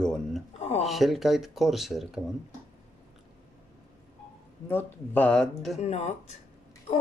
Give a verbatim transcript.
Oh. Shelkite Corsair, come on. Not bad. Not